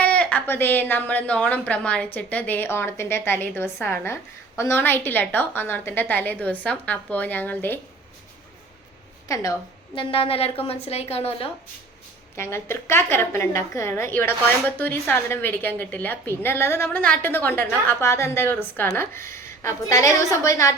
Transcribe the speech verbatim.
അപ്പോൾ ദേ നമ്മൾ ഓണം പ്രമാണിച്ചിട്ട് ദേ ഓണത്തിൻ്റെ തലേ ദിവസമാണ്. ഒന്നോണമായിട്ടില്ല കേട്ടോ, ഒന്നോണത്തിൻ്റെ തലേ ദിവസം. അപ്പോൾ ഞങ്ങൾ ദേ കണ്ടോ ഇതെന്താണെന്ന് എല്ലാവർക്കും മനസ്സിലായി കാണുമല്ലോ. ഞങ്ങൾ തൃക്കാക്കരപ്പൻ ഉണ്ടാക്കുകയാണ്. ഇവിടെ കോയമ്പത്തൂർ ഈ സാധനം മേടിക്കാൻ കിട്ടില്ല. പിന്നെ ഉള്ളത് നമ്മൾ നാട്ടിൽ നിന്ന് കൊണ്ടുവരണം. അപ്പോൾ അതെന്തായാലും റിസ്ക് ആണ്. അപ്പോൾ തലേ ദിവസം പോയി നാട്ടിൽ